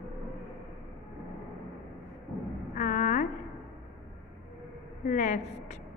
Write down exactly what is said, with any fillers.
are left.